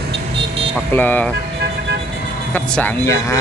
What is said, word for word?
hoặc là khách sạn nhà hàng